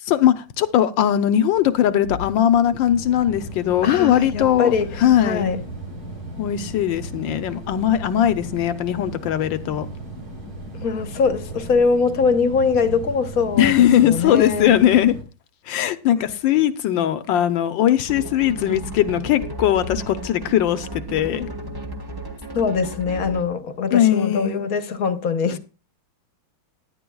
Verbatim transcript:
そう、まあ、ちょっとあの日本と比べると甘々な感じなんですけど、まあ、ああ、割と、やっぱり、はい、はい。美味しいですね。でも甘い、甘いですね。やっぱ日本と比べると。まあ、そう、そそれはもう多分日本以外どこもそうですよそうですよね。ね。なんかスイーツの、あの、美味しいスイーツ見つけるの結構私こっちで苦労してて。そうですね。あの、私も同様ええです、本当に。